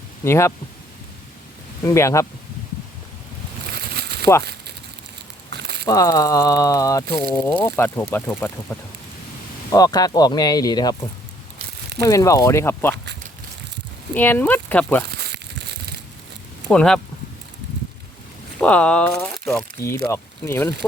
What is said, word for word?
นี่ครับเบี่ยงครับว้าปะโถปะโถปะโถปะโถปะโถออกคักออกแน่อีหลีนะครับไม่เป็นเบาเลยครับว้าแน่นมัดครับว้าคนครับว้าดอกจีดอกนี่มัน